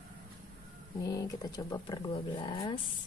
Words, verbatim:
Ini kita coba per dua belas.